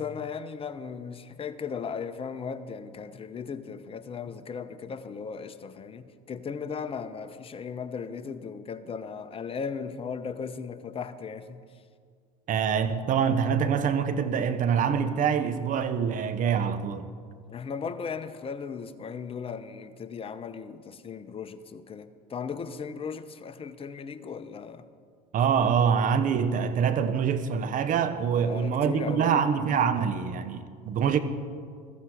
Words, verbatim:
انا يعني لا م- مش حكايه كده، لا هي فاهم مواد يعني كانت ريليتد للحاجات اللي انا بذاكرها قبل كده، فاللي هو قشطه فاهمني. كان الترم ده انا ما فيش اي ماده ريليتد، وبجد انا قلقان من الحوار ده، كويس انك فتحت يعني. آه طبعا امتحاناتك مثلا ممكن تبدا امتى؟ انا العملي بتاعي الاسبوع الجاي على طول. احنا برضو يعني في خلال الاسبوعين دول هنبتدي عملي وتسليم بروجكتس وكده. انتوا عندكم تسليم بروجكتس في اخر الترم ليك ولا؟ اه اه عندي ثلاثة بروجيكتس ولا حاجة، و- ده والمواد دي كتير قوي كلها ده. عندي فيها عملي، يعني بروجكت